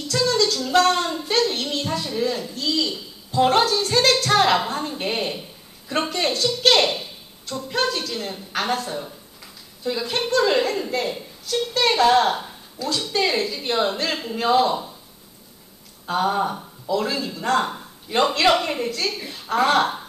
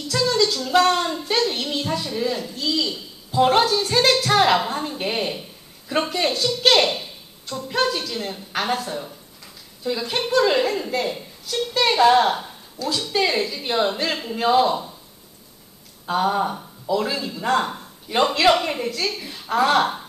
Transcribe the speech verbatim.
이천 년대 중반 때도 이미 사실은 이 벌어진 세대차라고 하는 게 그렇게 쉽게 좁혀지지는 않았어요. 저희가 캠프를 했는데 십 대가 오십 대 레즈비언을 보며 아 어른이구나 이렇게, 이렇게 되지 아